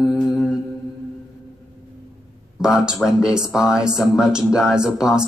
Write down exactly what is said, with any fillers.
But when they spy some merchandise or pass